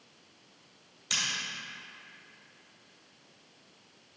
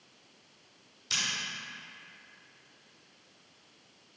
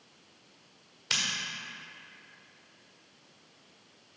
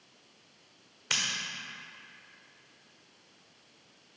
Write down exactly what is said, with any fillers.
(no speech)